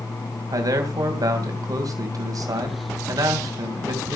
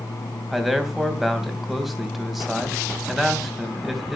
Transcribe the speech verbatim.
I therefore bound him closely to his side, and asked him if he